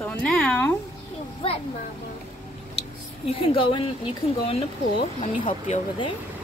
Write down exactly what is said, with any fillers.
So now you're wet, Mama. You can go in. You can go in the pool. Let me help you over there.